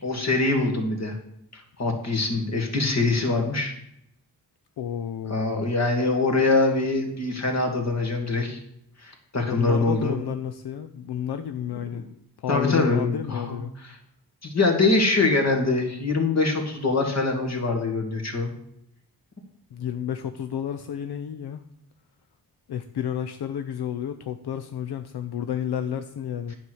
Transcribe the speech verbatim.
O seriyi buldum bir de. Hot Wheels'in F bir serisi varmış. Aa, Oo. yani oraya bir, bir fena dadanacağım direkt. Takımların Bunlarda oldu. durumlar nasıl ya? Bunlar gibi mi aynı? Tabii Pahalı mı? tabii. Nadir mi oluyor? Ya değişiyor genelde. yirmi beş otuz dolar falan o civarda görünüyor çoğu. yirmi beş otuz dolarsa yine iyi ya. F bir araçları da güzel oluyor. Toplarsın hocam, sen buradan ilerlersin yani.